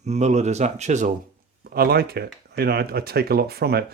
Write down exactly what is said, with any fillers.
mullered as that chisel. I like it. You know, I, I take a lot from it.